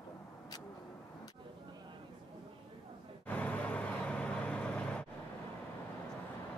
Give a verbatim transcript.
(no speech)